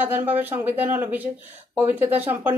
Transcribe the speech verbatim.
সাধারণভাবে সংবিধান হলো বিশেষ পবিত্রতা সম্পন্ন